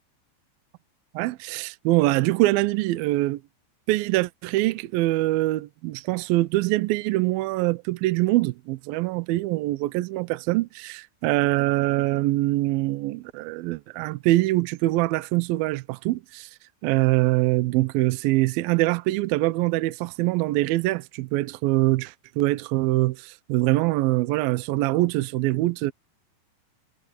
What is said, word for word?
Ouais. Bon, bah, du coup, la Namibie, euh, pays d'Afrique, euh, je pense euh, deuxième pays le moins euh, peuplé du monde. Donc vraiment un pays où on voit quasiment personne. Euh, euh, un pays où tu peux voir de la faune sauvage partout. Euh, donc euh, c'est c'est un des rares pays où tu n'as pas besoin d'aller forcément dans des réserves. Tu peux être euh, tu peux être euh, vraiment euh, voilà sur de la route, sur des routes